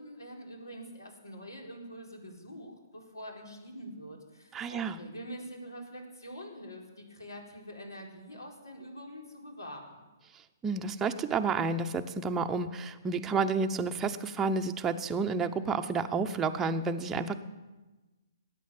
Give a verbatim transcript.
Werden übrigens erst neue Impulse gesucht, bevor entschieden wird. Ah Und ja. regelmäßige Reflexion hilft, die kreative Energie aus den Übungen zu bewahren. Hm, das leuchtet aber ein, das setzen wir mal um. Und wie kann man denn jetzt so eine festgefahrene Situation in der Gruppe auch wieder auflockern, wenn sich einfach